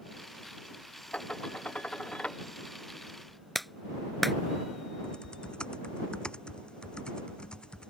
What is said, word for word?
(no speech)